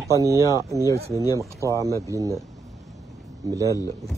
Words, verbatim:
الوطنية مية وثمانية مقطوعة ما بين ملال